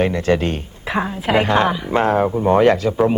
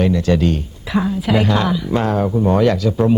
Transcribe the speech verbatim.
เลยเนี่ยจะดีค่ะใช่ค่ะมาคุณหมออยากจะโปรโมท